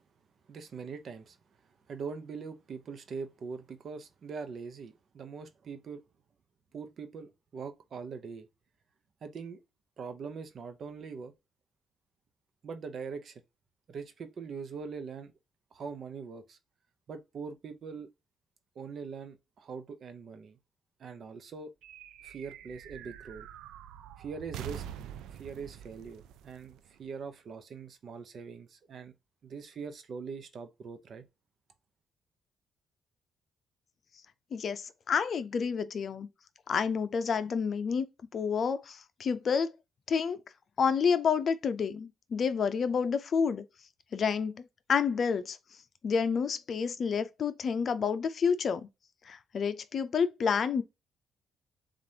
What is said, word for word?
this many times. I don't believe people stay poor because they are lazy. The most people poor people work all the day. I think problem is not only work but the direction. Rich people usually learn how money works, but poor people only learn how to earn money. And also, fear plays a big role. Fear is risk, fear is failure, and fear of losing small savings. And this fear slowly stop growth, right? Yes, I agree with you. I notice that the many poor people think only about the today. They worry about the food, rent, and bills. There no space left to think about the future. Rich people plan